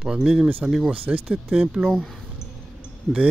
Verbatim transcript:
Pues miren mis amigos, este templo de